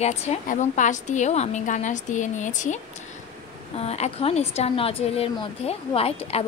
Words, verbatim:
গেছে এবং পাশ দিয়েও আমি গানাশ দিয়ে নিয়েছি। এখন স্টার নজেলের মধ্যে হোয়াইট